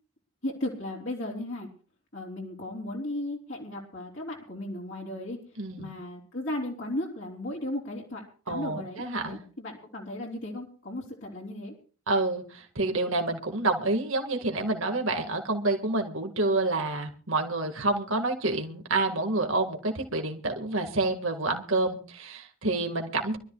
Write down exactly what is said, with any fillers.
Hiện thực là bây giờ như thế này, ờ, mình có muốn đi hẹn gặp, ờ, các bạn của mình ở ngoài đời đi, Ừm. mà cứ ra đến quán nước là mỗi đứa một cái điện thoại, cắm đầu vào Ồ, thế đấy. hả? Thì bạn có cảm thấy là như thế không? Có một sự thật là như thế. Ừ, thì điều này mình cũng đồng ý, giống như khi nãy mình nói với bạn ở công ty của mình buổi trưa là mọi người không có nói chuyện, ai mỗi người ôm một cái thiết bị điện tử và xem rồi vừa ăn cơm. Thì mình cảm